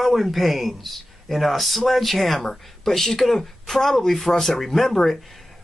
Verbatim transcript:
growing pains and a sledgehammer, but she's going to probably, for us that remember it,